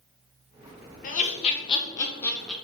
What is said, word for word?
(no speech)